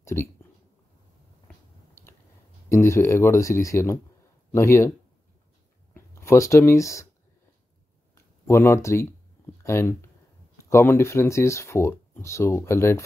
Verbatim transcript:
three. In this way I got the series here now. Now here first term is one hundred three and common difference is four. So I'll write